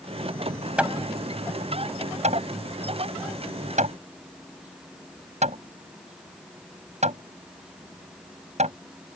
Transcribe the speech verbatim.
(no speech)